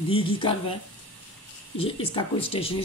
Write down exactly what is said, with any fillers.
दी घी कर रहा है, ये इसका कोई स्टेशनरी